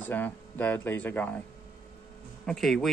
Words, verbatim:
Uh, that laser guy. Okay, we